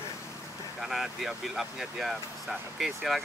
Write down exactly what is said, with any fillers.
karena dia build up-nya dia besar. Oke, silakan.